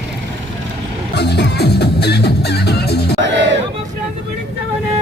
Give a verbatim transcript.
(no speech)